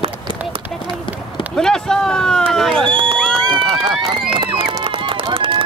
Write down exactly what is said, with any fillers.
Wait, that's how you play. Vanessa!